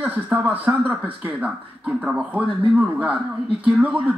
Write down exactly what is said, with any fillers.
Estaba Sandra Pesqueda, quien trabajó en el mismo lugar y quien luego de